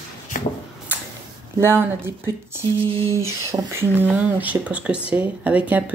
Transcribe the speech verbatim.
Là, on a des petits champignons, je sais pas ce que c'est, avec un peu